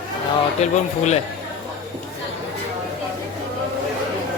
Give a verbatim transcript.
Hotel पण फुल आहे.